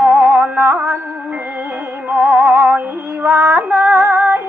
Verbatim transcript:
何にも言わない